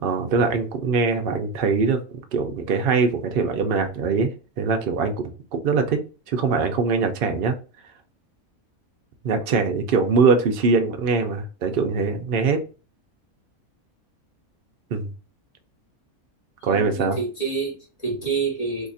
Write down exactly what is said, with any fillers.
Ờ, tức là anh cũng nghe và anh thấy được kiểu những cái hay của cái thể loại âm nhạc đấy ấy. Thế là kiểu anh cũng cũng rất là thích chứ không phải anh không nghe nhạc trẻ nhá. Nhạc trẻ như kiểu Mưa Thùy Chi anh vẫn nghe mà đấy, kiểu như thế nghe hết. Ừ. Còn em thì sao? Thùy Chi Thùy Chi thì